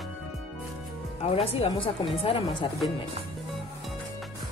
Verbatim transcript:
Ahora sí vamos a comenzar a amasar de nuevo.